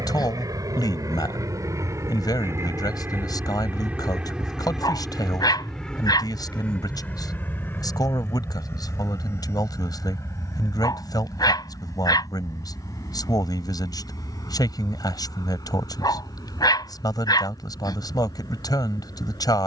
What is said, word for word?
A tall, lean man, invariably dressed in a sky-blue coat with codfish tails and deerskin breeches. A score of woodcutters followed him tumultuously in great felt hats with wide brims, swarthy-visaged, shaking ash from their torches. Smothered doubtless by the smoke, it returned to the charge